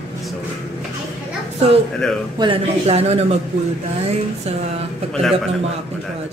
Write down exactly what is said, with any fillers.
So, so hello. Wala namang plano na mag full time sa pagtanggap ng mga project.